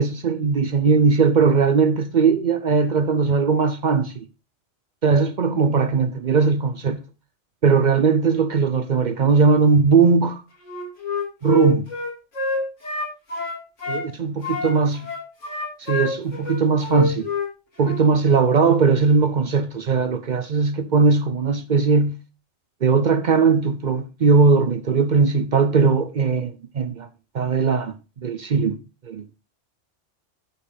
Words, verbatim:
ese es el diseño inicial, pero realmente estoy eh, tratando de hacer algo más fancy. O sea, eso es por, como para que me entendieras el concepto. Pero realmente es lo que los norteamericanos llaman un bunk room. Eh, es un poquito más, sí, es un poquito más fancy, un poquito más elaborado, pero es el mismo concepto. O sea, lo que haces es que pones como una especie de otra cama en tu propio dormitorio principal, pero en, en la mitad de la, del silo, del,